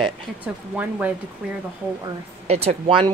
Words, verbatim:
It took one wave to clear the whole earth. It took one